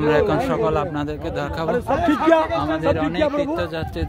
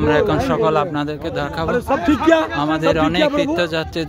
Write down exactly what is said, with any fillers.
আমরা এখন সকাল আপনাদেরকে দেখাবো আমাদের অনেক তীর্থযাত্রী